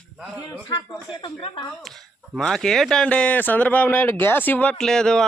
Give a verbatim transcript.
మాకేంటండి Chandrababu Naidu gas ఇవ్వట్లేదు.